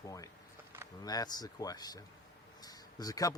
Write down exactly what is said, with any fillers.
point? And that's the question. There's a couple